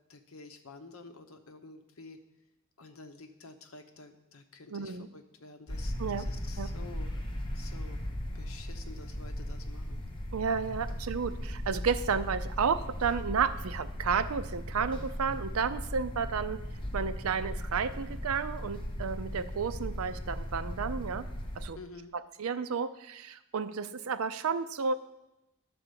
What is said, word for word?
da gehe ich wandern oder irgendwie und dann liegt da Dreck, da da könnte ich Mhm. verrückt werden. Das das Ja, ist ja. so so beschissen, dass Leute das machen. Ja, ja, absolut. Also, gestern war ich auch dann na wir haben Kanu wir sind Kanu gefahren und dann sind wir dann meine Kleine ist reiten gegangen und, äh, mit der Großen war ich dann wandern, ja, also, Mhm. spazieren so. Und das ist aber schon so